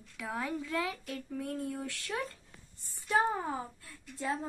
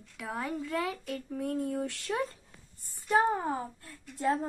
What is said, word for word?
turn red, it means you should stop. जब